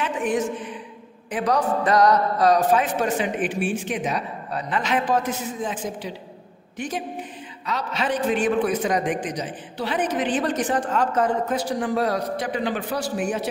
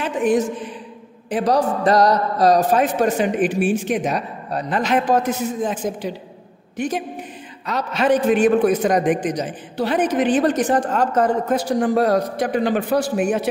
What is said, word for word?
that is above the uh, five percent, it means के the uh, null hypothesis is accepted. ठीक है, आप हर एक वेरिएबल को इस तरह देखते जाएं, तो हर एक वेरिएबल के साथ आपका question number chapter number first में या